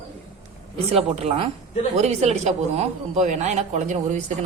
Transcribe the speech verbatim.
விசில போட்டுடலாம். ஒரு விசில் அடிச்சா போதும், ரொம்ப வேணாம். ஏன்னா குழஞ்சிரும் ஒரு விசிலுக்கு